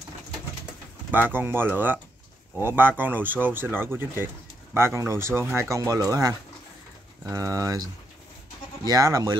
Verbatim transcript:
ba con bo lửa. Ủa ba con đầu xô, xin lỗi cô chú chị. ba con đầu xô, hai con bo lửa ha. À, giá là mười lăm